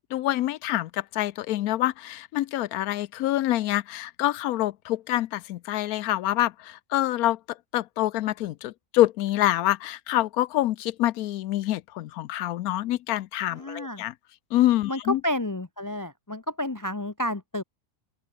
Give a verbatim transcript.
ด้วยไม่ถามกับใจตัวเองด้วยว่ามันเกิดอะไรขึ้นอะไรเงี้ยก็เคารพทุกการตัดสินใจเลยค่ะว่าแบบเออเราเติบเติบโตกันมาถึงจุดจุดนี้แล้วอะเขาก็คงคิดมาดีมีเหตุผลของเขาเนาะในการทำอะไรอาอย่างเงี้ยอือมันก็ฮึ เป็นเขาเรียกอะไรมันก็เป็นทั้งการเติบ